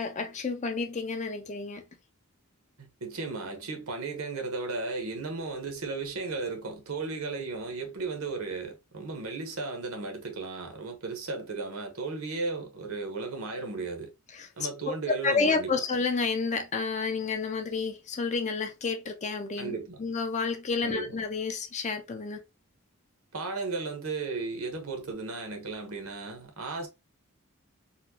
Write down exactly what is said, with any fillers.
Achieve பண்ணியிருக்கீங்கன்னு நினைக்கிறீங்க? நிச்சயமா. Achieve பண்ணியிருக்கேங்கிறத விட, இன்னமும் வந்து சில விஷயங்கள் இருக்கும். தோல்விகளையும் எப்படி வந்து ஒரு ரொம்ப மெல்லிசா வந்து நம்ம எடுத்துக்கலாம். ரொம்ப பெருசா எடுத்துக்காம, தோல்வியே ஒரு உலகம் ஆயிற முடியாது. நம்ம உங்க தோல்விகளும் நம்ம கதைய இப்போ கண்டிப்பா சொல்லுங்க. எந்த அ நீங்க இந்த மாதிரி சொல்றீங்கல்ல, கேட்டுருக்கேன் அப்படின்னு. கண்டிப்பா. உங்க வாழ்க்கையில கண்டிப்பா. நடந்த அதையே ஸ் ஷேர் பண்ணுங்க. பாடங்கள் வந்து எத பொறுத்ததுன்னா, எனக்கெல்லாம் எப்படின்னா, ஆஸ்